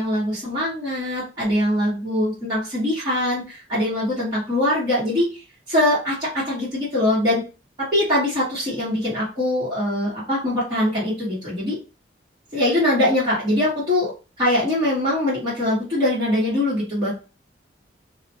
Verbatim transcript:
Yang lagu semangat, ada yang lagu tentang kesedihan, ada yang lagu tentang keluarga. Jadi seacak-acak gitu-gitu loh. Dan tapi tadi satu sih yang bikin aku, eee, apa, mempertahankan itu gitu. Jadi ya itu nadanya, Kak. Jadi aku tuh kayaknya memang menikmati lagu tuh dari nadanya dulu gitu, Bang.